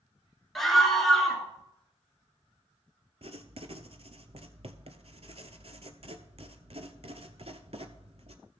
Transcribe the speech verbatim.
(no speech)